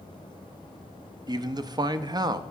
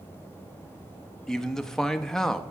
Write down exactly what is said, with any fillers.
even to find how.